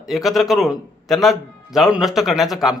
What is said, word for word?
एकत्र करून त्यांना जाळून नष्ट करण्याचं काम